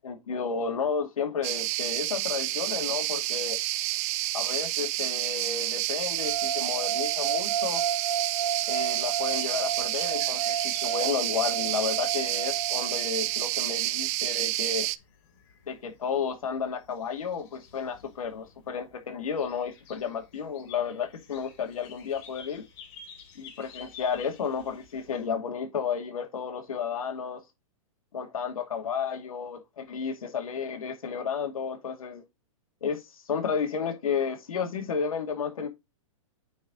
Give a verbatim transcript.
Digo, no siempre que esas tradiciones, ¿no? Porque a veces eh, depende, si se moderniza mucho, eh, la pueden llegar a perder. Entonces sí que bueno, igual, la verdad que es donde lo que me dice de que, de que todos andan a caballo, pues suena súper súper entretenido, ¿no? Y súper llamativo. La verdad que sí me gustaría algún día poder ir y presenciar eso, ¿no? Porque sí sería bonito ahí ver todos los ciudadanos montando a caballo, felices, alegres, celebrando. Entonces, es, son tradiciones que sí o sí se deben de mantener